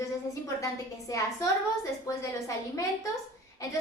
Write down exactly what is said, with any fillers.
Entonces es importante que sea sorbos después de los alimentos.